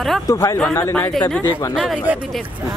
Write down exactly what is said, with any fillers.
तू फाइल भन्नाले night the विधेयक भन्नु